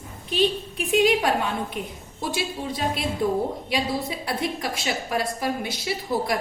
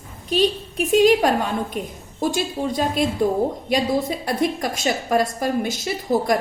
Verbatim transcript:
कि किसी भी परमाणु के उचित ऊर्जा के दो या दो से अधिक कक्षक परस्पर मिश्रित होकर